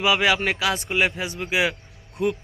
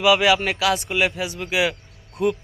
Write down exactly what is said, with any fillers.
কিভাবে আপনি কাজ করলে ফেসবুকে খুব